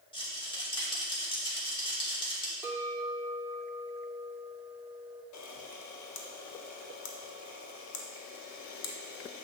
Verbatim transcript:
(no speech)